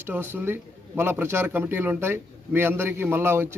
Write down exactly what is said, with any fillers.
వస్తుంది, మళ్ళీ ప్రచార కమిటీలు ఉంటాయి. మీ అందరికీ మళ్ళీ వచ్చి